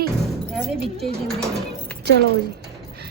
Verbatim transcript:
ਇਹਦੇ ਵਿੱਚ ਹੀ ਦਿੰਦੇ ਨੇ। ਚਲੋ ਜੀ